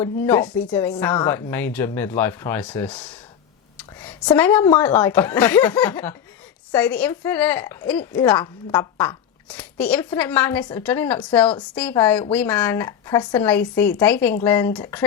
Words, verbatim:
would not this be doing sounds that. Sounds like major midlife crisis. So maybe I might like it. So the infinite, in, blah, blah, blah. The Infinite Madness of Johnny Knoxville, Steve-O, Wee Man, Preston Lacey, Dave England, Chris